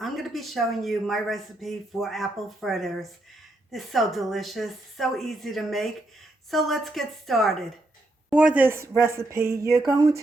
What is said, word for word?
I'm going to be showing you my recipe for apple fritters. It's so delicious, so easy to make. So let's get started. For this recipe, you're going